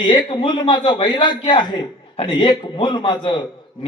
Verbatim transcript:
एक मूल माझं वैराग्य आहे आणि एक मूल माझं